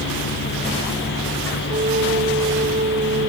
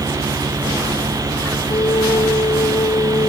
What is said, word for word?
(no speech)